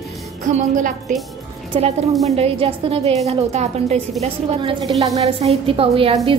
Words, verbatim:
खमंग लागते। चला तर मग मंडळी, जास्त न वेळ घालवता आपण रेसिपीला सुरुवात करण्यासाठी लागणारं साहित्य पाहूया। अगदी